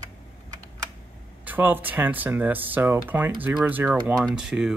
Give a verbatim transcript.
twelve tenths in this, so zero point zero zero one two.